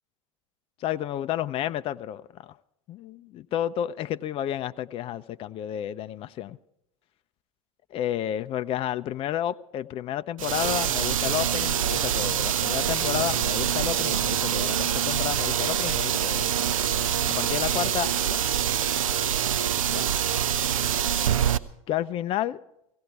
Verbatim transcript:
Exacto, me gustan los memes, tal, pero no. Todo, todo, es que todo iba bien hasta que ajá, se cambió de, de animación. Eh, porque ajá, el primer, op- el primera temporada me gusta el opening, me gusta todo. La primera temporada me gusta el opening, me gusta todo. La segunda temporada me gusta el opening, me gusta todo. A partir de la cuarta, bueno, que al final.